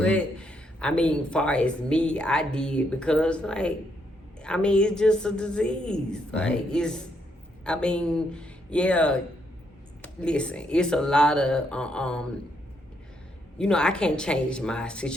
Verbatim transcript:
But I mean, far as me, I did because like, I mean, it's just a disease. Like it's, I mean, yeah. Listen, it's a lot of um, you know, I can't change my situation.